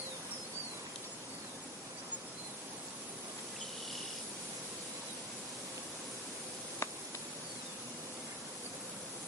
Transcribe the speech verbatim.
(no speech)